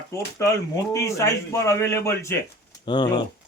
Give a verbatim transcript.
Total મોટી size પર available છે.